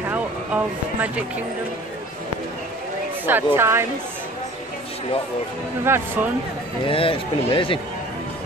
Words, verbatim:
Out of Magic Kingdom. Sad times. It's not good. We've had fun. Yeah, it's been amazing.